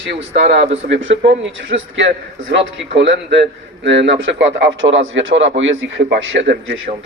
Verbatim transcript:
się ustara, aby sobie przypomnieć wszystkie zwrotki kolędy, na przykład a wczoraj z wieczora, bo jest ich chyba siedemdziesiąt